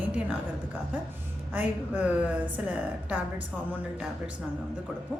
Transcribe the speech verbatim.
Maintain ஆகிறதுக்காக ஐ சில tablets, hormonal tablets நாங்கள் வந்து கொடுப்போம்.